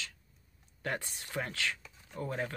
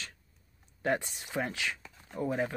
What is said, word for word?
That's French or whatever.